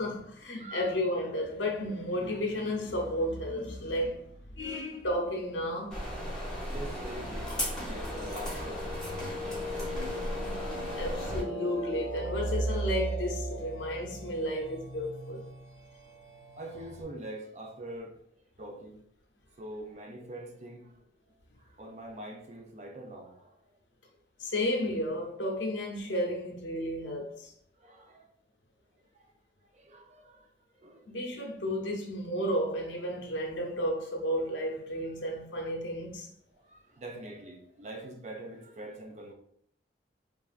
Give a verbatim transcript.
Everyone does, but motivation and support helps. Like talking now, absolutely. Conversation like this reminds me life is beautiful. I feel so relaxed after talking. So many friends think on my mind feels lighter now. Same here, talking and sharing really helps. We should do this more often, even random talks about life, dreams, and funny things. Definitely. Life is better with friends and conversation.